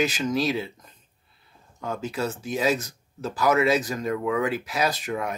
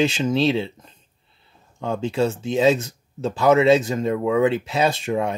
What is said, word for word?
needed uh, because the eggs, the powdered eggs in there were already pasteurized.